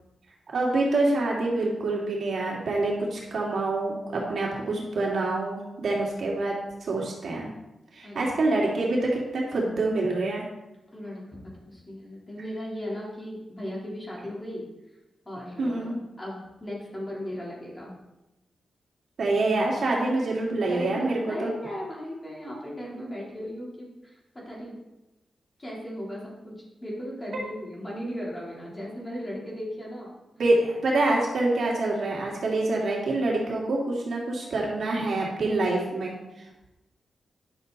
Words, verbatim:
अभी तो शादी बिल्कुल भी नहीं यार, पहले कुछ कमाऊं, अपने आप को कुछ बनाऊं, देन उसके बाद सोचते हैं। आजकल लड़के भी तो कितने फुद्दू मिल रहे हैं। लड़कों का तो कुछ नहीं कह सकते। मेरा ये है ना कि भैया की भी शादी हो गई, और अ, हम्म। अब नेक्स्ट नंबर मेरा लगेगा। सही है यार, शादी में जरूर बुलाइयो यार मेरे को तो। नहीं है भाई, मैं यहाँ पे डर में बैठी हुई हूँ कि पता नहीं कैसे होगा सब कुछ। मेरे को तो करनी ही नहीं है, मन ही नहीं कर रहा मेरा, जैसे मैंने लड़के देखे हैं ना। पे- पता है आजकल क्या चल रहा है? आजकल ये चल रहा है कि लड़कियों को कुछ ना कुछ करना है अपनी लाइफ में।